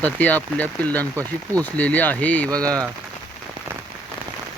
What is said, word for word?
आता ती आपल्या पिल्लांपाशी पोचलेली आहे बघा.